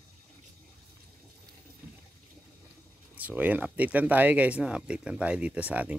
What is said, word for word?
So ayan, update lang tayo guys, no? Update lang tayo dito sa ating